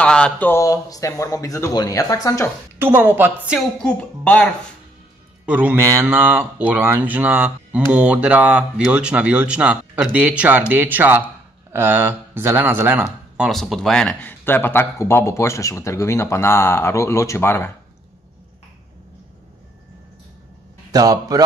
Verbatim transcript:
A to s tem moramo biti zadovoljni. Ja, tak, Sančo? Tu imamo pa cel kup barv. Rumena, oranžna, modra, vijolična, vijolična, rdeča, rdeča, uh, zelena, zelena. Malo so podvojene. To je pa tako, ko babo pošleš v trgovino, pa na loče barve. Da, prav.